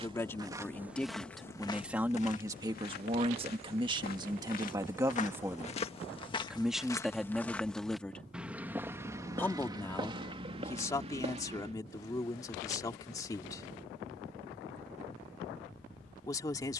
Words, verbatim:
The regiment were indignant when they found among his papers warrants and commissions intended by the governor for them, commissions that had never been delivered. Humbled now, he sought the answer amid the ruins of his self-conceit. Was Jose's